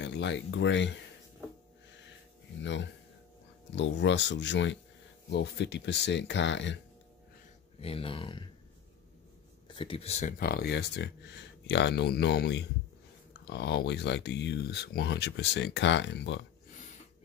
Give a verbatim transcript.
that light gray, you know, a little Russell joint, a little fifty percent cotton, and um, fifty percent polyester. Y'all know normally I always like to use one hundred percent cotton, but